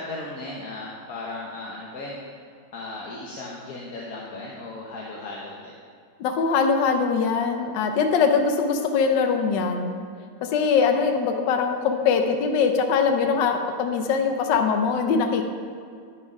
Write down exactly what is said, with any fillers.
tanong na 'yan, ah, parang, ah, ano ba 'yan, ah, iisang gender lang ba 'yan o halo-halo din? Naku, halo-halo 'yan at 'yan talaga gustong-gusto ko 'yang larong 'yan. Kasi ano, eh, kumbaga parang competitive, eh, tsaka alam mo 'yun nakakatakot na minsan yung kasama mo hindi naki